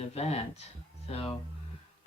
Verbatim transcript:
event. So